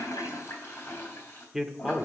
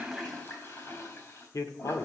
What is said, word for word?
It, oh,